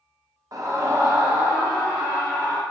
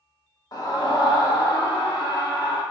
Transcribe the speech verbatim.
(no speech)